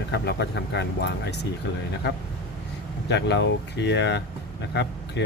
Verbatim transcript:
นะครับเราก็จะทำการวาง ไอ ซี กันเลยนะครับจากเราเคลียร์นะครับเคลียร์